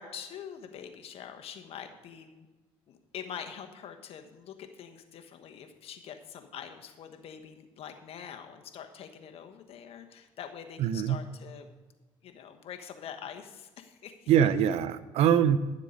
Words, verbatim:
To the baby shower, she might be it might help her to look at things differently if she gets some items for the baby, like, now and start taking it over there. That way they can start Mhm. to, you know, break some of that ice. Yeah, yeah. Um